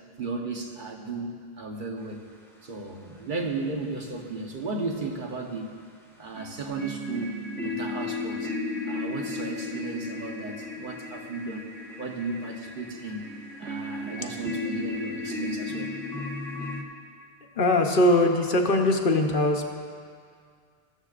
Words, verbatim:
we always uh, do uh, very well. So let me let me just stop here. So what do you think about the uh, secondary school inter-house sports? Uh, what's your experience about that? What have you done? What do you participate in? Uh, I just want to hear your experience as well. Uh, so the secondary school in house